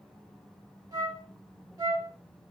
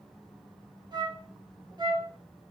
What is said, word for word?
(no speech)